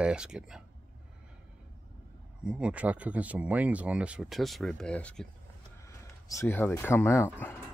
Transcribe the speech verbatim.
basket. I'm going to try cooking some wings on this rotisserie basket. See how they come out.